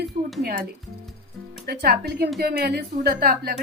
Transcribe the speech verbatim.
सूट मिळाली. तर छापील किमतीवर मिळालेली सूट आता आपल्याकडे